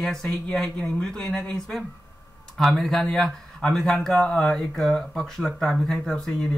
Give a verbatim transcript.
यह सही किया है कि नहीं, मुझे तो कहीं ना कहीं इसमें आमिर खान या आमिर खान का एक पक्ष लगता है, आमिर खान की तरफ से ये